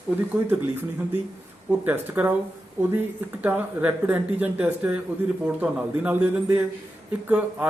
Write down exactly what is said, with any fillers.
ਉਹਦੀ ਕੋਈ ਤਕਲੀਫ ਨਹੀਂ ਹੁੰਦੀ। ਉਹ ਟੈਸਟ ਕਰਾਓ, ਉਹਦੀ ਇੱਕ ਤਾਂ ਰੈਪਿਡ ਐਂਟੀਜਨ ਟੈਸਟ ਹੈ, ਉਹਦੀ ਰਿਪੋਰਟ ਤੋਂ ਨਾਲ ਦੀ ਨਾਲ ਦੇ ਦਿੰਦੇ ਆ। ਇੱਕ